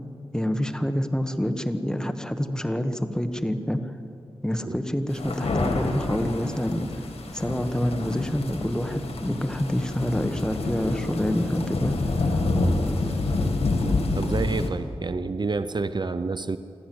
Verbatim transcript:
هي مفيش حاجة اسمها سبلاي تشين، يعني محدش حد اسمه شغال سبلاي تشين، فاهم؟ يعني السبلاي تشين تشمل تحتها برضه حوالي مثلا سبعة أو تمن بوزيشن، وكل واحد ممكن حد يشتغل يشتغل فيها الشغلانة دي، فاهم كده؟ طب زي ايه طيب؟ يعني ادينا امثله كده عن الناس اللي